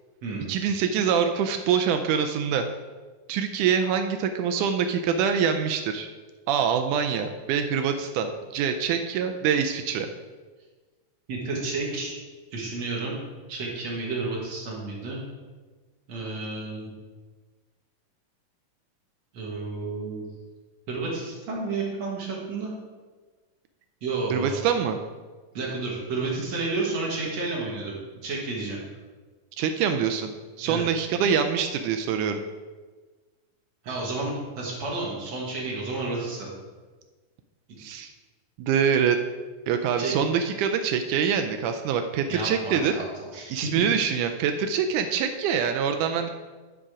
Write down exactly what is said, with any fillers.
Hmm. iki bin sekiz Avrupa Futbol Şampiyonası'nda Türkiye hangi takımı son dakikada yenmiştir? A. Almanya, B. Hırvatistan, C. Çekya, D. İsviçre. Bir de Çek düşünüyorum. Çekya mıydı, Hırvatistan mıydı? Ee, e, Hırvatistan diye kalmış aklımda. Yok. Hırvatistan mı? Bir dakika dur. Hırvatistan eliyor, sonra Çekya ile mi oynuyordu? Çekya diyeceğim. Çekya mı diyorsun? Son evet. dakikada yenmiştir diye soruyorum. Ha o zaman pardon son şey değil o zaman Hırvatistan. Dırıt. Yok abi Çek. Son dakikada Çekya'yı yendik. Aslında bak Petr Çek dedi. İsmini düşün ya. Petr Çek yani Çekya yani oradan ben